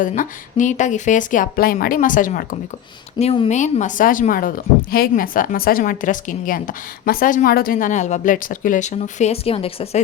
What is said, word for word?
ಅದನ್ನು ನೀಟಾಗಿ ಫೇಸ್ಗೆ ಅಪ್ಲೈ ಮಾಡಿ ಮಸಾಜ್ ಮಾಡ್ಕೊಬೇಕು. ನೀವು ಮೇನ್ ಮಸಾಜ್ ಮಾಡೋದು ಹೇಗೆ ಮಸಾ ಮಸಾಜ್ ಮಾಡ್ತೀರಾ ಸ್ಕಿನ್ಗೆ ಅಂತ, ಮಸಾಜ್ ಮಾಡೋದ್ರಿಂದನೇ ಅಲ್ವಾ ಬ್ಲಡ್ ಸರ್ಕ್ಯುಲೇಷನು, ಫೇಸ್ಗೆ ಒಂದು ಎಕ್ಸಸೈಸ್